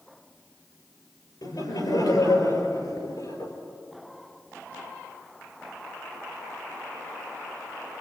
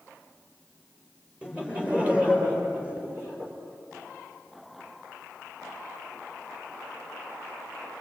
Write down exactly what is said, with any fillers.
(no speech)